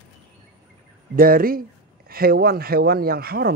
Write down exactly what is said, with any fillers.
dari hewan-hewan yang haram